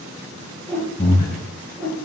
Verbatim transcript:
(no speech)